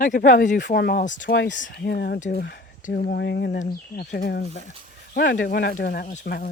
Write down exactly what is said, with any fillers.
I could probably do four miles twice, you know, do do morning and then afternoon, but we're not doing we're not doing that much mileage.